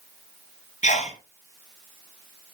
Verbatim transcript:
(no speech)